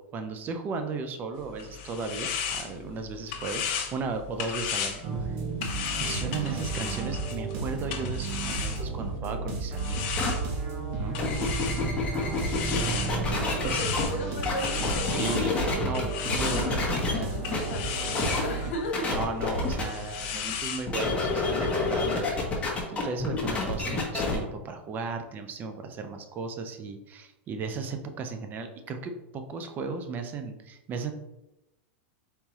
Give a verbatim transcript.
Cuando estoy jugando yo solo, a veces todavía, algunas veces puedo, una o dos veces al año, y suenan esas canciones, me acuerdo yo de esos momentos cuando jugaba con mis amigos, ¿no? No, no, no, o sea, momentos muy buenos. De eso de que teníamos tiempo para jugar, teníamos tiempo para hacer más cosas y, y de esas épocas en general. Y creo que pocos juegos me hacen, me hacen